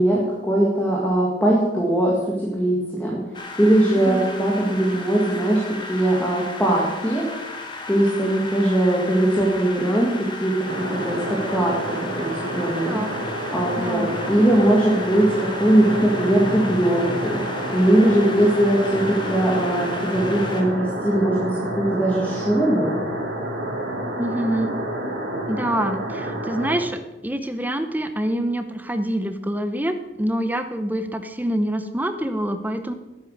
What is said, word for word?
какое-то а, пальто с утеплителем, или же когда-то были вот, знаешь, такие а, парки, то есть они тоже были теплые варианты, какие-то подкладки, а, вот. Или может быть какую-нибудь таблетку пленки, или же если все-таки тебе будет простили, может быть какую-то даже шубу. Мгм. Да, ты знаешь, эти варианты, они у меня проходили в голове, но я как бы их так сильно не рассматривала, поэтому